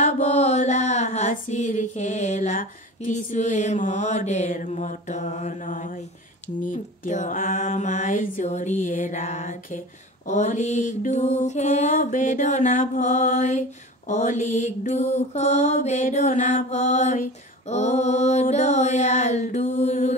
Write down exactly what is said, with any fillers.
বলা হাসির খেলা কিছুৱে মদের মতো নয় নিত্য আমায় জড়িয়ে রাখে অলিক দুঃখ বেদনা ভয় অলিক দুঃখ বেদনা ভয় ও দয়াল দূর